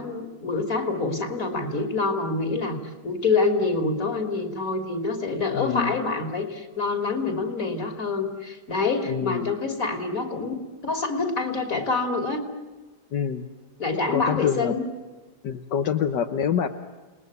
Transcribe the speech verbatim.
bữa sáng phục vụ sẵn rồi, bạn chỉ lo vào nghĩ là buổi trưa ăn gì, buổi tối ăn gì thôi, thì nó sẽ đỡ phải bạn phải lo lắng về vấn đề đó hơn. Đấy, mà trong khách sạn thì nó cũng có sẵn thức ăn cho trẻ con nữa, Ừ. lại đảm Còn bảo trong vệ trường hợp sinh. ừ, còn trong trường hợp nếu mà